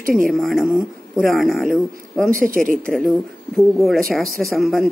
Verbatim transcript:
నిర్మాణము, పురాణాలు, వంశ చరిత్రలు, భూగోళ శాస్త్ర సంబంధ